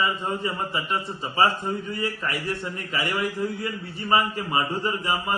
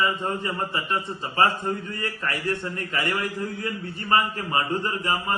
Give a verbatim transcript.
થયો છે એમાં તટસ્થ તપાસ થવી જોઈએ, કાયદેસરની કાર્યવાહી થવી જોઈએ. બીજી માંગ કે માઢોદર ગામમાં